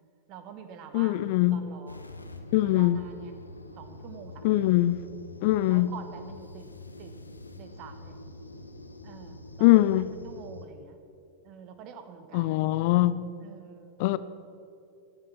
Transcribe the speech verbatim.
เราก็มีเวลาว่างอืมอืมตอนรออืมรอนานไงสองชั่วโมงสามอืมชั่วโมงอืมแล้วพอร์ตแบตมันอยู่ติดติดติดสายเลยเออก็อืมชาร์จแบตเป็นชั่วโมงอะไรอย่างเงี้ยเออเราก็ได้ออกกำลังอ๋อกายด้วยเออเออ